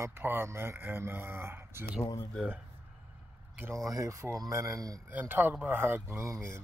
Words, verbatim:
apartment, and uh, just wanted to get on here for a minute and, and talk about how gloomy it